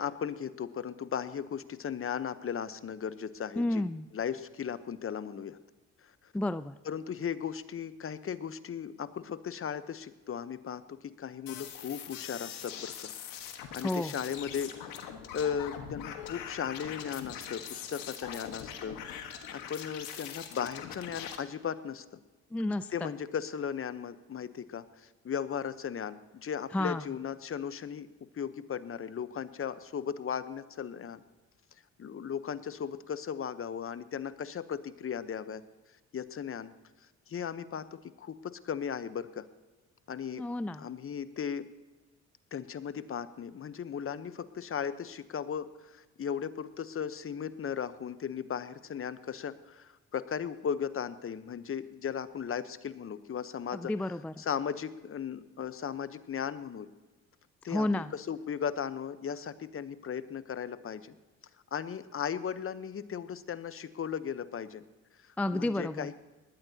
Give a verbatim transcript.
आपण घेतो, परंतु बाह्य गोष्टीचं ज्ञान आपल्याला असणं गरजेचं आहे. जी हं. लाईफ स्किल आपण त्याला म्हणूयात. बरोबर. परंतु हे गोष्टी काही-काही गोष्टी आपण फक्त शाळेतच शिकतो. आम्ही पाहतो, की काही मुलं खूप हुशार असतात बरं का आणि ते हो. शाळेमध्ये अ, त्यांना खूप शालेय ज्ञान असतं, पुस्तकाचं ज्ञान असतं. आपण अ, त्यांना बाहेरचं ज्ञान अजिबात नसतं. ते नसतं. म्हणजे कसलं ज्ञान म माहिती आहे का? व्यवहाराचं ज्ञान, जे आपल्या हां. जीवनात क्षणोक्षणी उपयोगी पडणार आहे. लोकांच्या सोबत वागण्याचं ज्ञान, लो लोकांच्या सोबत कसं वागावं आणि त्यांना कशा प्रतिक्रिया द्याव्यात, याचं ज्ञान. हे आम्ही पाहतो, की खूपच कमी आहे बरं का आणि हो ना. आम्ही ते त्यांच्यामध्ये पाहत नाही. म्हणजे मुलांनी फक्त शाळेतच शिकावं, एवढ्यापुरतंच अ, सीमित न राहून त्यांनी बाहेरचं ज्ञान कशा प्रकारे उपयोगात आणता येईल, म्हणजे ज्याला आपण लाईफ स्किल म्हणू किंवा समाजा अगदी बरोबर. सामाजिक अन अ, सामाजिक ज्ञान म्हणू. ते हो आपण ना. कसं उपयोगात आणू यासाठी त्यांनी प्रयत्न करायला पाहिजे आणि आई-वडिलांनीही तेवढंच त्यांना शिकवलं गेलं पाहिजे. अगदी म्हणजे काही बरोबर.